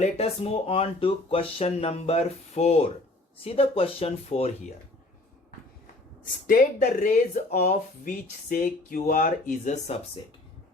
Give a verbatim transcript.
Let us move on to question number four. See the question four here. State the rays of which say Q R is a subset.